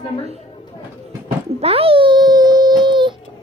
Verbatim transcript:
Bye.